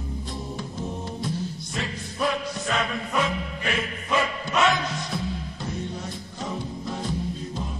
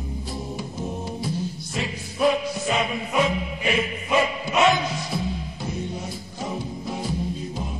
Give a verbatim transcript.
Six foot, seven foot, eight foot bunch.